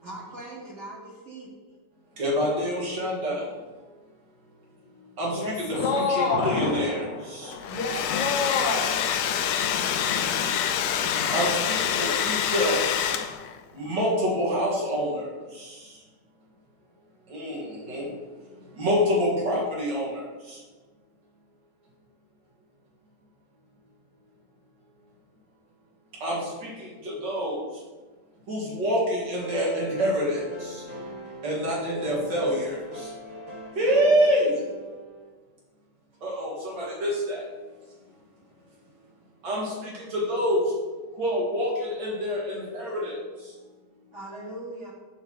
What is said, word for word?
I claim and I receive. I'm speaking to future millionaires. I'm speaking to future multiple house owners. Mm-hmm. Multiple property owners. I'm speaking to those who's walking in their inheritance and not in their failures. Hey! Uh-oh, somebody missed that. I'm speaking to those who are walking in their inheritance. Hallelujah.